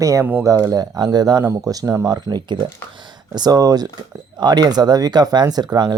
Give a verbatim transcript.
இப்போ ஏன் மூவ் ஆகலை, அங்கே தான் நம்ம கொஸ்டினை மார்க் நிற்கிது. ஸோ ஆடியன்ஸ், அதாவது வீக்காக ஃபேன்ஸ் இருக்கிறாங்க